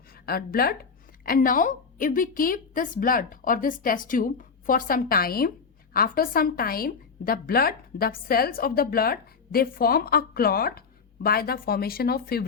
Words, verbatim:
uh, blood. And now if we keep this blood or this test tube for some time, after some time, the blood, the cells of the blood, they form a clot by the formation of fibrinogen.